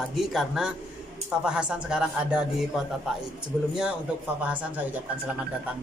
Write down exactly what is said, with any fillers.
lagi karena Papa Hasan sekarang ada di Kota Taif. Sebelumnya untuk Papa Hasan saya ucapkan selamat datang